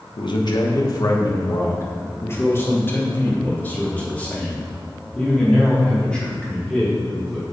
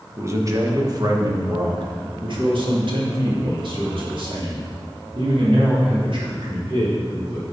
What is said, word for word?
It was a jagged fragment of rock which rose some ten feet above the surface of the sand, leaving a narrow aperture between it and the cliff